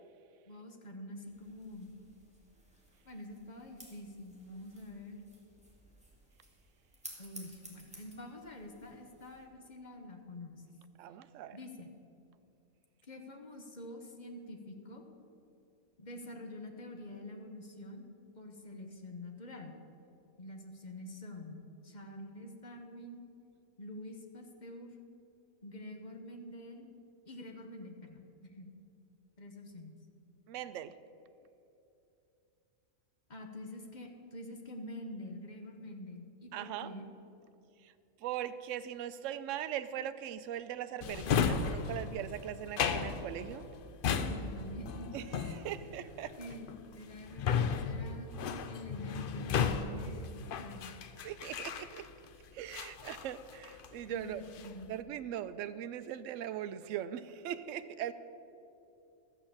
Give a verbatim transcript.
Voy a buscar una así como... Bueno, esa estaba difícil. Vamos a ver. Uy, bueno, vamos a ver, esta, esta a ver si la, la conoces. Vamos a ver. Dice, ¿qué famoso científico desarrolló la teoría de la evolución por selección natural? Y las opciones son Charles Darwin, Louis Pasteur, Gregor Mendel y Gregor Mendel, perdón. Tres opciones. Mendel. Ah, tú dices que, tú dices que Mendel, Gregor Mendel. ¿Y por Ajá. qué? Porque si no estoy mal, él fue lo que hizo el de las arvejas. Yo nunca le olvidé esa clase en la que en el colegio. Sí, yo no. Darwin no, Darwin es el de la evolución. El